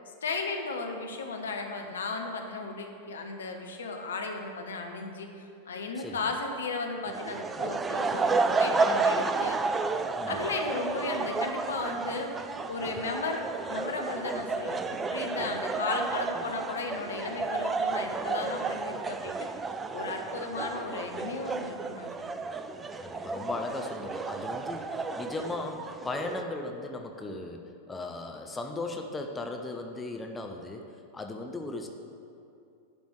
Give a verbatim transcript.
ஸ்டைல்ன்ற ஒரு விஷயம் வந்து அழகா இருக்கு. நான் வந்து பார்த்தீங்கன்னா, உடை அந்த விஷயம் ஆடை வந்து பார்த்தீங்கன்னா அணிஞ்சு, அ இன்னும் சரி. காசு தீர வந்து பார்த்தீங்கன்னா, அதுக்கப்புறம் கடையில வந்து ட்ரை பண்ணணுன்ட்டு அதுல எனக்கு ரொம்பவே அந்த கண்டிப்பா வந்து ஒரு மெமர் மெமரபிள் தான் நான் சொல்லுவேன். எப்படி இந்த அந்த காலகட்டத்துக்கு போனா கூட என்னுடைய நினைவுகளுக்கு வந்து நான் இதுதான் அப்படின்ற ஒரு அற்புதமான ஒரு நினைவுகள் வந்து ரொம்ப அழகா சொன்னீங்க. அது வந்து நிஜமா பயணங்கள் வந்து நமக்கு அ சந்தோஷத்த தர்றது வந்து இரண்டாவது. அது வந்து ஒரு